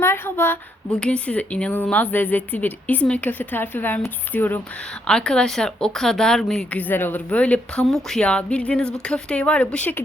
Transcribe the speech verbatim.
Merhaba, bugün size inanılmaz lezzetli bir İzmir köfte tarifi vermek istiyorum. Arkadaşlar o kadar mı güzel olur. Böyle pamuk ya, bildiğiniz bu köfteyi var ya bu şekilde